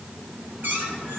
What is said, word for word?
(no speech)